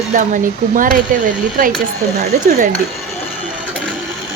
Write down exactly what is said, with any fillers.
చూద్దామని కుమార్ అయితే వెళ్ళి ట్రై చేస్తున్నాడు చూడండి.